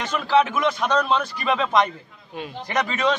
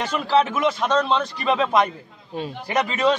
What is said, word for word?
ration কার্ডগুলো সাধারণ মানুষ কিভাবে পাইবে সেটা ভিডিও